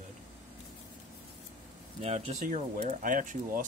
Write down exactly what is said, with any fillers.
Now, just so you're aware, I actually lost